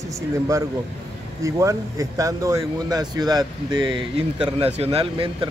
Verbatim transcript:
Sin embargo, igual estando en una ciudad de internacionalmente